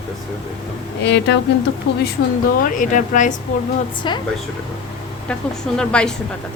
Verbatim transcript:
এটাও কিন্তু খুবই সুন্দর, এটার প্রাইস পড়বে হচ্ছে বাইশশো টাকা। এটা খুব সুন্দর, বাইশশো টাকা।